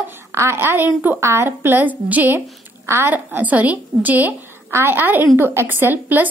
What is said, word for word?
I R into R plus J R sorry J I R into X L plus